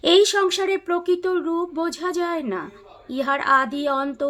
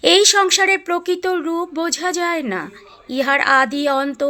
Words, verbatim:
এই সংসারের প্রকৃত রূপ বোঝা যায় না, ইহার আদি অন্ত